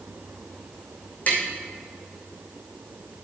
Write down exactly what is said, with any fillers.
(no speech)